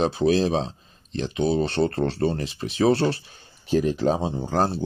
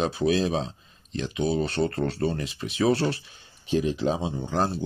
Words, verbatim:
prueba y a todos los otros dones preciosos que reclaman un rango